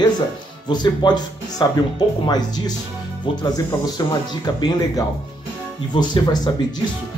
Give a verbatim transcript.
Beleza? Você pode saber um pouco mais disso? Vou trazer para você uma dica bem legal. E você vai saber disso